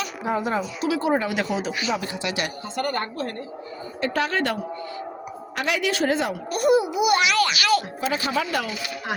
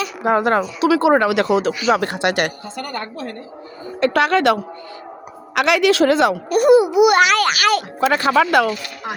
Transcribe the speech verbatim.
দাঁড়াও দাঁড়াও তুমি করো না, দেখো কিভাবে খাঁচায় যায়। খাঁচাটা রাখবো হেনে, একটু আগায় দাও, আগায় দিয়ে সরে যাও, কটা খাবার দাও।